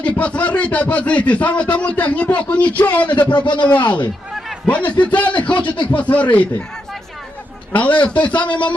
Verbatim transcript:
посварити опозицію. Саме тому Тягнібоку нічого не запропонували. Вони спеціально хочуть їх посварити. Але в той самий момент